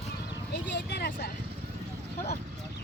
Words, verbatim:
এই যে এটা রাসা